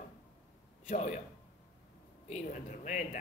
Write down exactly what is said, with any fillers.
Show you. In una tormenta.